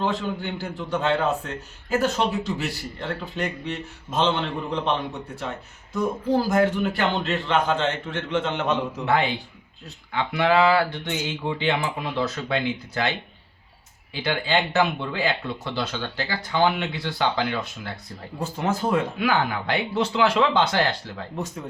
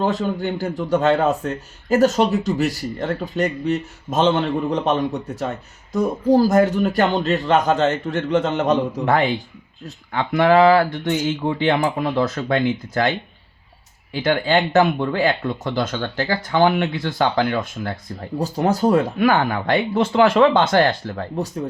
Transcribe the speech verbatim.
প্রবাসী অনেক এমটেন যোদ্ধা ভাইরা আছে, এদের শখ একটু বেশি, আর একটু ফ্লেক বি ভালো মানের গরুগুলো পালন করতে চায়। তো কোন ভাইয়ের জন্য কেমন রেট রাখা যায়, একটু রেটগুলো জানলে ভালো হতো। ভাই আপনারা যদি এই গরুটি আমার কোনো দর্শক ভাই নিতে চাই, এটার এক দাম পড়বে এক লক্ষ দশ হাজার টাকা। সামান্য কিছু চাপানির অপশন রাখছি ভাই। গোস্ত মাছ হবে না? না না ভাই, গোস্ত মাছ হবে বাসায় আসলে ভাই। বুঝতে পারছি।